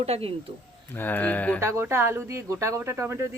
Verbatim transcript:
ওটা কিন্তু গোটা গোটা আলু দিয়ে গোটা গোটা টমেটো দিয়ে